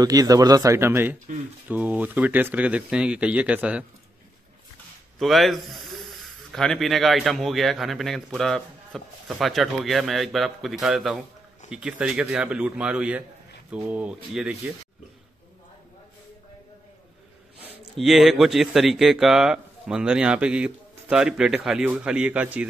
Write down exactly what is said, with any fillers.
क्योंकि जबरदस्त आइटम है ये, तो इसको भी टेस्ट करके देखते हैं कि ये कैसा है। तो गाइस खाने पीने का आइटम हो गया है, खाने पीने का पूरा सब सफाचट हो गया है। मैं एक बार आपको दिखा देता हूँ कि किस तरीके से यहाँ पे लूट मार हुई है। तो ये देखिए, ये है कुछ इस तरीके का मंजर यहाँ पे कि सारी प्लेटें खाली हो गई, खाली एक आध चीज